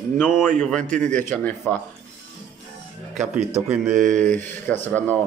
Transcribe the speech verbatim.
noi juventini dieci anni fa, capito? Quindi cazzo, quando